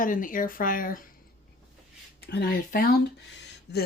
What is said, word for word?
in the air fryer, and I had found